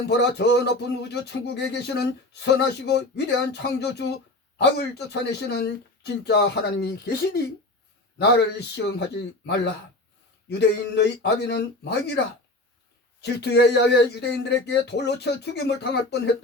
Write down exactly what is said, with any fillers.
보라 저 높은 우주 천국에 계시는 선하시고 위대한 창조주 악을 쫓아내시는 진짜 하나님이 계시니 나를 시험하지 말라. 유대인 너희 아비는 마귀라. 질투의 야외 유대인들에게 돌로 쳐 죽임을 당할 뻔했다.